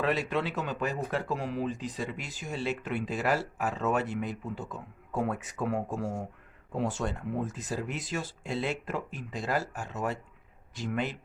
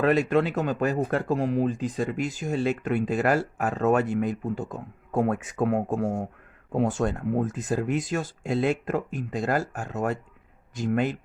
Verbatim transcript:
correo electrónico me puedes buscar como multiservicioselectrointegral arroba gmail punto com, como, como, como, como suena, multiservicioselectrointegral arroba gmail